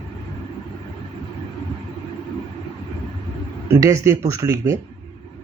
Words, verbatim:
Dash দিয়ে প্রশ্ন লিখবে।